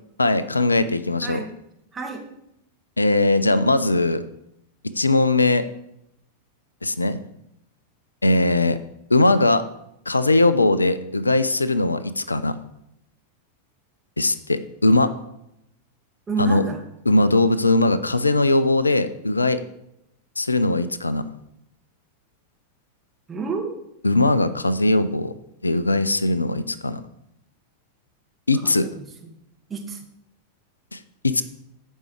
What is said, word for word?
はい、考えていきましょう。はい。はい。えー、じゃあ、まず、いち問目ですね。えー、馬が風邪予防でうがいするのはいつかなですって。馬。あの、馬が。馬、動物の馬が風邪の予防でうがいするのはいつかな。ん馬が風邪予防でうがいするのはいつかな。いつ、風の日。いついつ